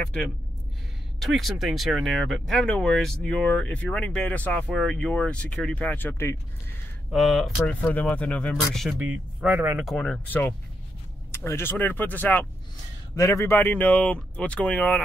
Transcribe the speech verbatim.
have to tweak some things here and there, but have no worries. Your if you're running beta software, your security patch update uh, for for the month of November should be right around the corner. So I just wanted to put this out, let everybody know what's going on.